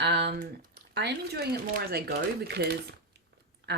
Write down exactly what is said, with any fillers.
Um, I am enjoying it more as I go because